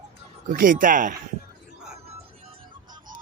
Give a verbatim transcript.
Kukita.